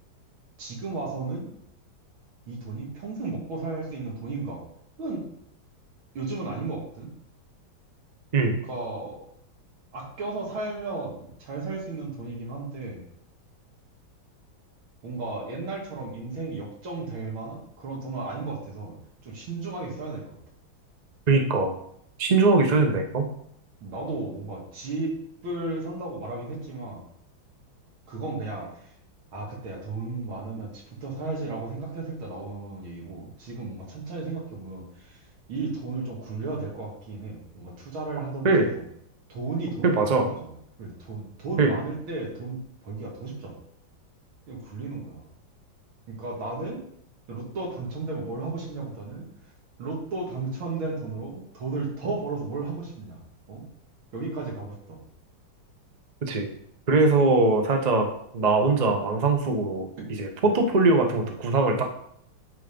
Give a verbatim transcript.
지금 와서는 이 돈이 평생 먹고 살 수 있는 돈인가? 그건 요즘은 아닌 것 같거든. 응. 그러니까 아껴서 살면 잘 살 수 있는 돈이긴 한데 뭔가 옛날처럼 인생이 역정될 만한 그런 돈은 아닌 것 같아서 좀 신중하게 써야 될 것 같아. 그니까 신중하게 써야 된다니까? 나도 뭔가 집을 산다고 말하긴 했지만 그건 그냥 아 그때 돈 많으면 집부터 사야지라고 생각했을 때 나오는 얘기고 지금 뭔가 천천히 생각해보면 이 돈을 좀 굴려야 될 것 같긴 해. 뭔가 투자를 하든지 해서 그래, 돈이 그래, 돈이 맞아. 많아져. 그래, 돈, 돈 그래, 많을 때 돈 벌기가 더 쉽잖아. 그냥 굴리는 거야. 그러니까 나는 로또 당첨되면 뭘 하고 싶냐보다는 로또 당첨된 돈으로 돈을 더 벌어서 뭘 하고 싶냐. 어? 여기까지 가고 싶다. 그치. 그래서 살짝 나 혼자 앙상수으로 이제 포트폴리오 같은 것도 구상을 딱